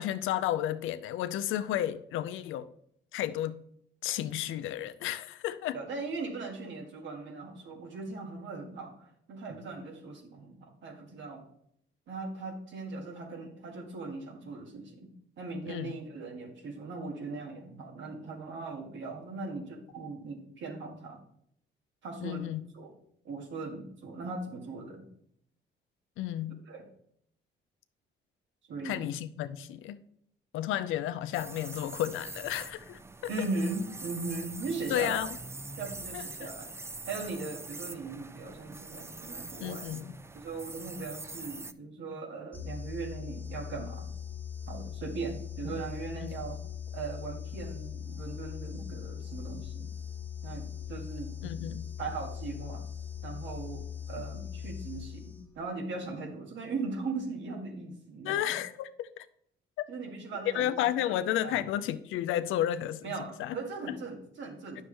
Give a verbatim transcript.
全抓到我的点呢，我就是会容易有太多情绪的人。对，但因为你不能去你的主管那边然后说，我觉得这样很会很好，那他也不知道你在说什么很好，他也不知道。那他他今天假设他跟他就做你想做的事情，那明天另一个人也去说，那我觉得那样也很好，那他说啊我不要，那你就你你偏好他，他说的怎么嗯做，我说的怎么做，那他怎么做的，对不嗯，对？所以，太理性分析了，我突然觉得好像没有这么困难了。嗯哼嗯哼，你就写下来，对啊，下次就写下来。还有你的，比如说你的目标，像你现在想在国外，嗯嗯比如说我的目标是，比如说呃两个月内要干嘛？好，随便，比如说两个月内要呃玩遍伦敦的那个什么东西，那就是嗯嗯排好计划，然后呃去执行，然后你不要想太多，这跟运动是一样的意思，你知道吗？就是你必须把这你有没有两个发现我真的太多情绪在做任何没有，事情上？可是这很正，这很正常。